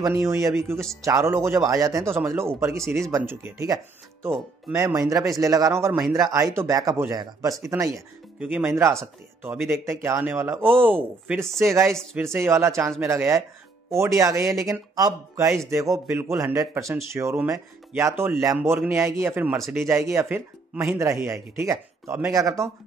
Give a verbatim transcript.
बनी हुई है अभी, क्योंकि चारों लोगों जब आ जाते हैं तो समझ लो ऊपर की सीरीज़ बन चुकी है। ठीक है, तो मैं महिंद्रा पे इसलिए लगा रहा हूँ, अगर महिंद्रा आई तो बैकअप हो जाएगा, बस इतना ही है, क्योंकि महिंद्रा आ सकती है। तो अभी देखते हैं क्या आने वाला। ओ फिर से गाइस, फिर से ये वाला चांस मेरा गया है, ओडी आ गई है। लेकिन अब गाइस देखो बिल्कुल हंड्रेड परसेंट श्योर हूँ मैं, या तो लैम्बोर्गिनी आएगी या फिर मर्सिडीज आएगी या फिर महिंद्रा ही आएगी। ठीक है, तो अब मैं क्या करता हूँ,